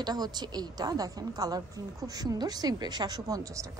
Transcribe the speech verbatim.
এটা হচ্ছে এইটা দেখেন কালার খুব সুন্দর, সেম প্রাইস সাতশো পঞ্চাশ টাকা।